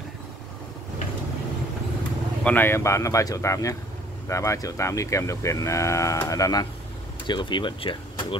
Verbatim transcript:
Con này em bán là ba triệu tám nhé. Giá ba triệu tám đi kèm điều khiển đa năng, chưa có phí vận chuyển, chưa có